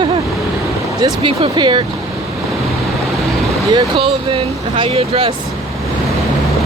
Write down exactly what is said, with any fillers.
Just be prepared. Your clothing, how you dress